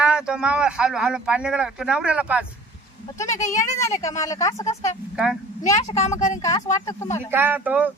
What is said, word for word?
तो मामा हालू हालू पाणी निघाला तू नवऱ्याला पाच. तुम्ही काही येणे झाले का मला का असं कसं काय काय मी असे काम करेन का असं वाटतं तुम्हाला काय तो